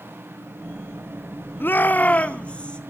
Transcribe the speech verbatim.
Loose!